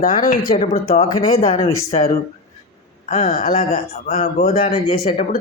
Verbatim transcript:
దానం ఇచ్చేటప్పుడు తోకనే దానం ఇస్తారు. అలాగా గోదానం చేసేటప్పుడు